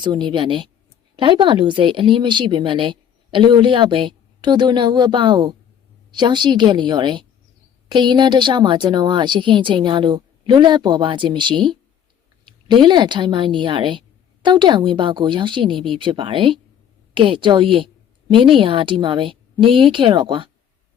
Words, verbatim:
ဆိုနေပြန်တယ်လိုက်ပါလူစိတ်အလင်းမရှိပေမဲ့လည်းအလိုလျောက်ပဲထိုသူနှစ်ဦးအပါကိုရောက်ရှိခဲ့လျော်တယ်ခရီးလမ်းတစ်လျှောက်မှာကျွန်တော်ကရခင်ချိန်များလို့လွတ်လပ်ပေါ်ပါခြင်းမရှိလေးလံထိုင်းမိုင်းနေရတယ်တောက်တန်ဝင်းပါကိုရောက်ရှိနေပြီဖြစ်ပါတယ်ကဲကြော်ကြီးမင်းနေရာဒီမှာပဲနေရေးခဲ့တော့ကွာ